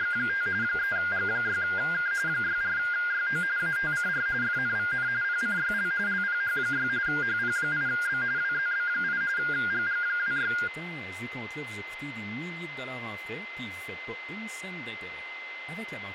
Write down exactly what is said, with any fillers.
Q est reconnu pour faire valoir vos avoirs sans vous les prendre. Mais quand vous pensez à votre premier compte bancaire, tu sais, dans le temps à l'école, vous faisiez vos dépôts avec vos sommes dans la petite enveloppe. Hmm, c'était bien beau. Mais avec le temps, ce vieux compte-là vous a coûté des milliers de dollars en frais, puis vous ne faites pas une scène d'intérêt. Avec la banque